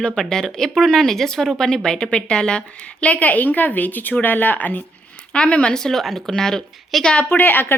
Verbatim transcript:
లో పడ్డారు. ఇప్పుడు నా నిజస్వరూపాన్ని బయట పెట్టాలా లేక ఇంకా వేచి చూడాలా అని ఆమె మనసులో అనుకున్నారు. ఇక అప్పుడే అక్కడ